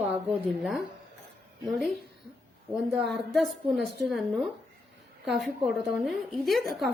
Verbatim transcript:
ಆಗೋದಿಲ್ಲ ನೋಡಿ. ಒಂದು ಅರ್ಧ ಸ್ಪೂನ್ ಅಷ್ಟು ನಾನು ಕಾಫಿ ಪೌಡರ್ ತಗೊಂಡೆ. ಇದೇ ಕಾಫಿ